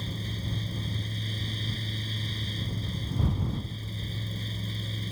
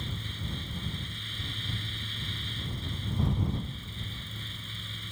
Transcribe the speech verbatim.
(no speech)